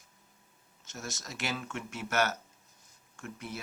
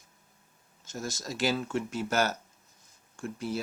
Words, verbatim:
So this again could be ba, could be